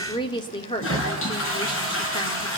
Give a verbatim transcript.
grievously hurt the relationship.